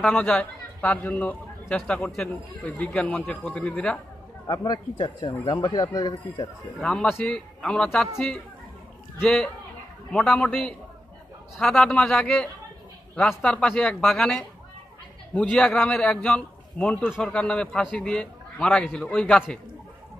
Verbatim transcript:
কাটানো যায় তার জন্য চেষ্টা করছেন ওই বিজ্ঞান মঞ্চের প্রতিনিধিরা। আপনারা কি চাচ্ছেন, গ্রামবাসী আপনাদের কাছে কি চাচ্ছে? গ্রামবাসী আমরা চাচ্ছি যে মোটামুটি সাত আট মাস আগে রাস্তার পাশে এক বাগানে মুজিয়া গ্রামের একজন মন্টু সরকার নামে ফাঁসি দিয়ে মারা গেছিল ওই গাছে।